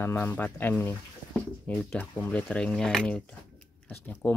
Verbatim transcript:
sama empat M nih. Ini udah komplit ringnya, ini udah asnya komplit.